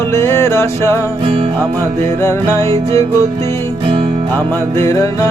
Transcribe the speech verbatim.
আশা আমাদের আর নাই যে গতি, আমাদের আর